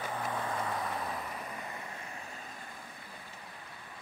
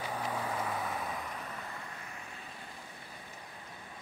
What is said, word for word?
(no speech)